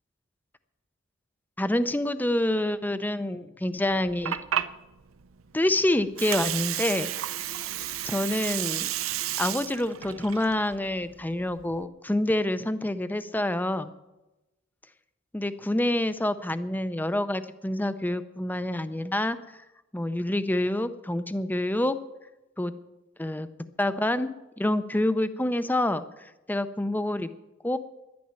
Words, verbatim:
다른 친구들은 굉장히 뜻이 있게 왔는데 저는 아버지로부터 도망을 가려고 군대를 선택을 했어요. 근데 군에서 받는 여러 가지 군사 교육뿐만이 아니라 뭐 윤리교육, 정신교육, 또 어, 국가관 이런 교육을 통해서 제가 군복을 입고